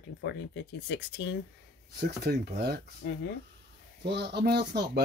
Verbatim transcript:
fourteen, fifteen, sixteen. sixteen packs? Mm-hmm. Well, I mean, that's not bad.